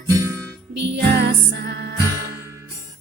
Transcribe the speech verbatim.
biasa.